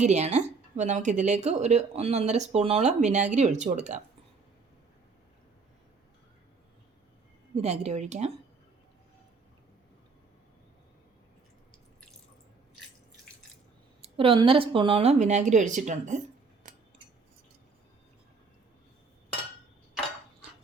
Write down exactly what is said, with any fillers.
വിനാഗിരിയാണ്. അപ്പോൾ നമുക്കിതിലേക്ക് ഒരു ഒന്നൊന്നര സ്പൂണോളം വിനാഗിരി ഒഴിച്ചു കൊടുക്കാം. വിനാഗിരി ഒഴിക്കാം. ഒരു ഒന്നര സ്പൂണോളം വിനാഗിരി ഒഴിച്ചിട്ടുണ്ട്.